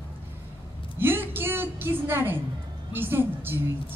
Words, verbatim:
悠久絆連にせんじゅういち